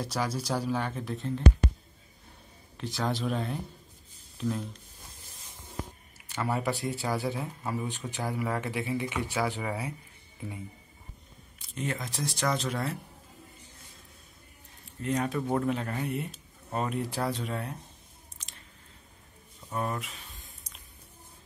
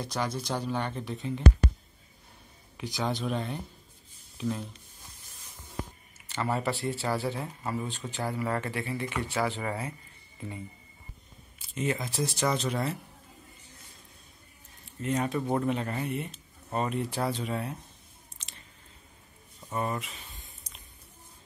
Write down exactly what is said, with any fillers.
Charger charge में लगा के देखेंगे कि चार्ज हो रहा है कि नहीं। हमारे पास ये चार्जर है, हम लोग इसको चार्ज में लगा के देखेंगे कि चार्ज हो रहा है कि नहीं। ये अच्छे से चार्ज हो रहा है, ये यहाँ पे बोर्ड में लगा है ये, और ये चार्ज हो रहा है। और